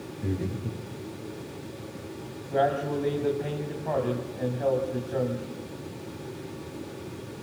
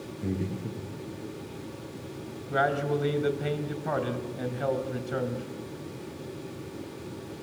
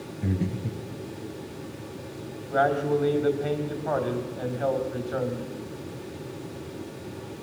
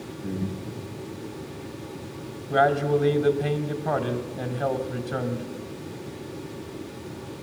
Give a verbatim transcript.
Gradually the pain departed and health returned.